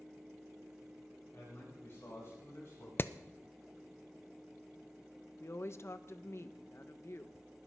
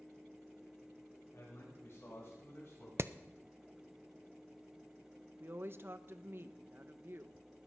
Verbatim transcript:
We always talked of me, not of you.